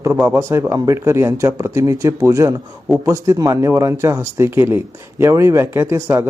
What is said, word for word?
Doctor Babasaheb Ambedkar यांच्या प्रतिमेचे पूजन उपस्थित मान्यवरांच्या हस्ते केले। यावेळी व्याख्याते सागर